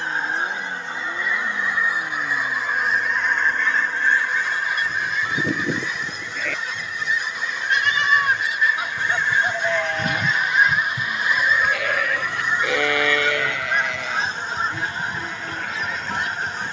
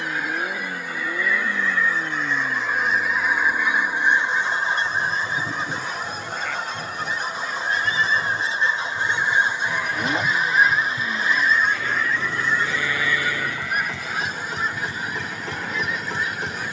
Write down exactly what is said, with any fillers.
(no speech)